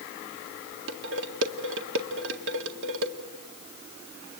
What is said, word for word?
(no speech)